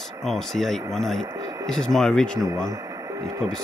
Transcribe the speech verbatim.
R C eight one eight. This is my original one. You've probably